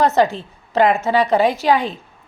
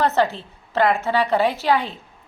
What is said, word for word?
साठी प्रार्थना करायची आहे.